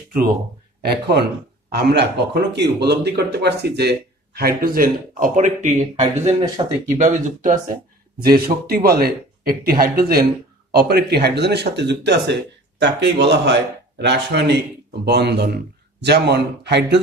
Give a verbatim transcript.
True. এখন আমরা কখনো কি উপলব্ধি করতে পারছি যে হাইড্রোজেন অপর একটি হাইড্রোজেনের সাথে কিভাবে যুক্ত আছে? যে শক্তি বলে একটি হাইড্রোজেন অপর একটি হাইড্রোজেনের সাথে যুক্ত আছে তাকেই বলা হয় রাসায়নিক বন্ধন। যেমন হাইড্রোজেন